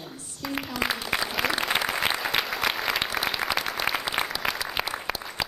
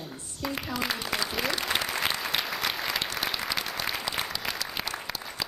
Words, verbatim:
新평